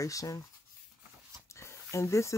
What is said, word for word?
And this is